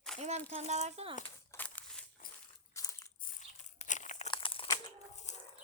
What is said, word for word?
Hemen bir tane daha versene.